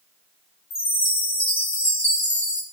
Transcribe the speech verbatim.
(no speech)